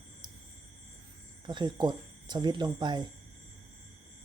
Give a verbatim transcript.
ก็คือกดสวิตช์ลงไป